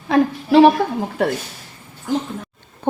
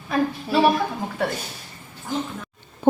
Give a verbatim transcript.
నువ్వు మొక్క మొక్కుతుంది.